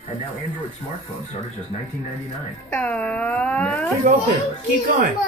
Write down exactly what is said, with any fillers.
And now Android smartphones start at just nineteen ninety-nine. Aww. Keep going. Keep going.